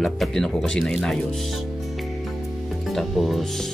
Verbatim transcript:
laptop din ako kasi na inayos. Tapos